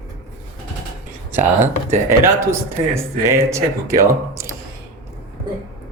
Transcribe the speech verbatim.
자, 이제 에라토스테네스의 체 볼게요. 네.